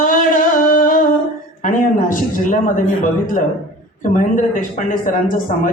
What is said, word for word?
आणि या नाशिक जिल्ह्यामध्ये मी बघितलं की महेंद्र देशपांडे सरांचं समाज